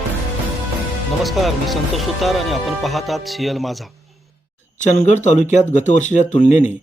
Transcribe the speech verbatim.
नमस्कार, मी संतोष सुतार आणि आपण पाहत आहात सियल माझा. चंदगड तालुक्यात गतवर्षीच्या तुलनेने